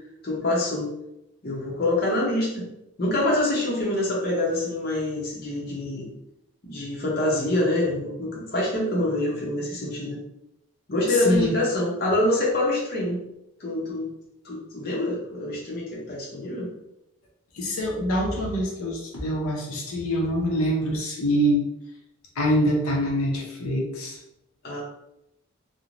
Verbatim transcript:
Tu passou. Eu vou colocar na lista. Nunca mais assisti um filme nessa pegada assim, mais de, de, de fantasia, né? Nunca- Faz tempo que eu não vejo um filme nesse sentido. Gostei da tua Sim. indicação. Agora eu não sei qual é o stream. Tu, tu, tu, tu lembra qual é o stream que ele tá disponível? Isso eu- da última vez que eu, eu assisti, eu não me lembro se ainda tá na Netflix.